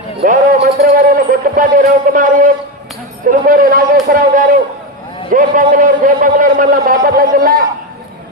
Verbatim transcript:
గౌరవ మంత్రివర్యులు గుట్టుపల్లి రవికుమారి, తిరుమూరి నాగేశ్వరరావు గారు, జే పంగళూరు జే పంగళూరు మండలం బాపట్ల జిల్లా